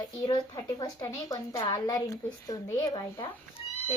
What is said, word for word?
ఈరోజు thirty first అని కొంత అల్లరి వినిపిస్తుంది బయట.